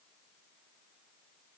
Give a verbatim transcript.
(no speech)